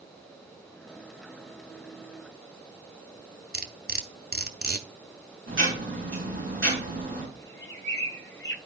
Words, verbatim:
(no speech)